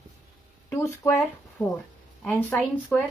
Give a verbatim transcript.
two square four and sine square